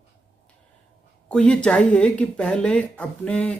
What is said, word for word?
को ये चाहिए कि पहले अपने